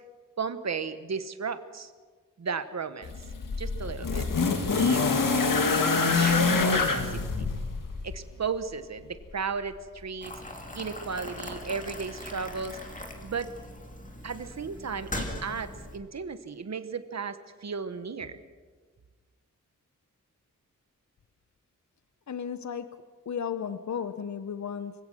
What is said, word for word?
Pompeii disrupts that romance just a little bit. It, it exposes it, the crowded streets, inequality, everyday struggles, but at the same time, it adds intimacy. It makes the past feel near. I mean, it's like we all want both. I mean, we want